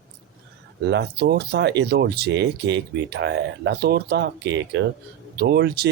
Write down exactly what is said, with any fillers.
La torta è dolce che è miఠा है। La torta cake dolce